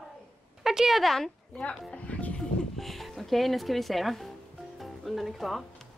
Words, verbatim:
Adjö den. Ja. Okej, okay, nu ska vi se då. Om den är kvar.